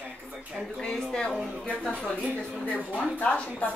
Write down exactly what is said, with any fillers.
Pentru că este un ghept însolit, destul de bun, da? Și un